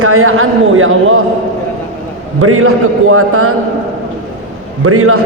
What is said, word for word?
kekayaan-Mu ya Allah, berilah kekuatan, berilah